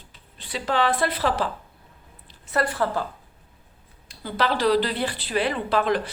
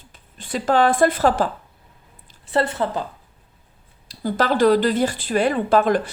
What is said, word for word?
c'est pas, ça le fera pas. Ça le fera pas. On parle de, de virtuel, on parle